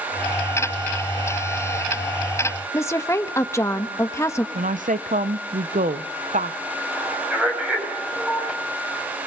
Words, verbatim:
Mister Frank Upjohn of Castle. When I say come, we go. Come. Alert.